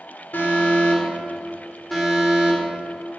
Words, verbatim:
(no speech)